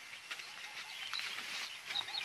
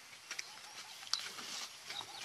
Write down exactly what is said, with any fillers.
(no speech)